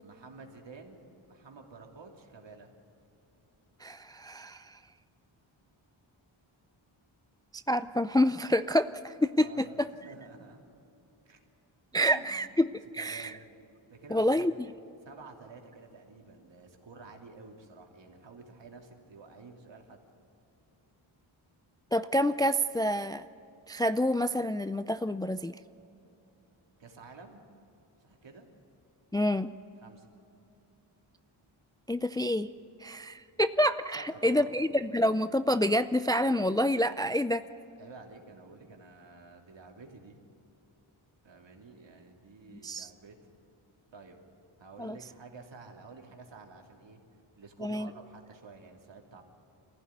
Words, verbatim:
محمد زيدان، محمد بركات، شيكابالا. مش عارفة محمد بركات. غلط. شيكابالا. ده كده والله. سبعة سبعة تلاتة كده تقريبا، ده سكور عالي قوي بصراحة، يعني حاولي تلحقي نفسك توقعيني بسؤال حتى. طب كم كاس آه، خدوه مثلا المنتخب البرازيلي؟ كأس عالم، صح كده؟ امم خمسة. ايه ده في ايه؟ ايه ده في ايه ده انت لو مطبق بجد فعلا والله لا ايه ده. عيب عليك، انا بقولك انا دي لعبتي دي، فاهماني؟ يعني دي لعبتي. طيب، هقول لك خلاص. حاجة سهلة، هقول لك حاجة سهلة عشان ايه السكور تمام. يقرب حتى شوية، يعني صعبت عليك.